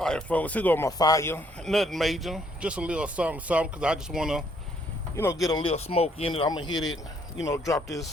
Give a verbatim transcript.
All right, folks, here go my fire. Nothing major, just a little something, something, because I just want to, you know, get a little smoke in it. I'm going to hit it, you know, drop this